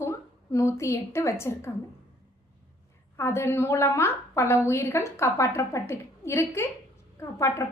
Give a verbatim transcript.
நூற்றி எட்டு வச்சுருக்காங்க. அதன் மூலமாக பல உயிர்கள் காப்பாற்றப்பட்டு இருக்கு காப்பாற்ற